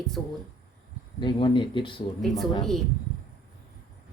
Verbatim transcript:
ติดศูนย์เลขวันนี้ติดศูนย์ติดศูนย์อีก